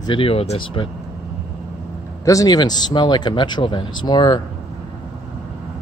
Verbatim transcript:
video of this, but it doesn't even smell like a Metro van. It's more